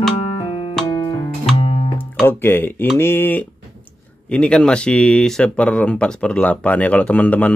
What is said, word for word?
Oke, ini ini kan masih seperempat seperdelapan ya. Kalau teman-teman